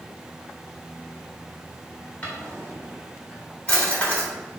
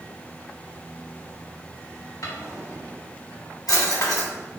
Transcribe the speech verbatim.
(no speech)